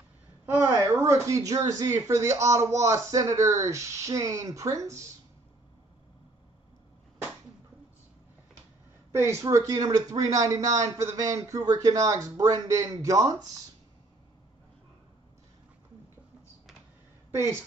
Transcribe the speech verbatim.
All right, rookie jersey for the Ottawa Senators, Shane Prince. Base rookie number to three ninety-nine for the Vancouver Canucks, Brendan Gaunce. Base